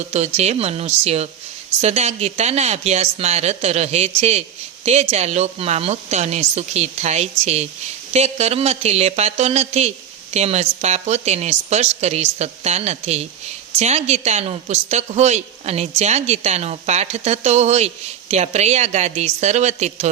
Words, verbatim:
તો જે મનુષ્ય સદા ગીતાના અભ્યાસમાં રત રહે છે તે જ આ લોકમાં મુક્ત અને સુખી થાય છે. તે કર્મથી લેપાતો નથી, તેમજ પાપો તેને સ્પર્શ કરી શકતા નથી. જ્યાં ગીતાનું પુસ્તક હોય અને જ્યાં ગીતાનો પાઠ થતો હોય ત્યાં પ્રયાગાદી સર્વ તીર્થો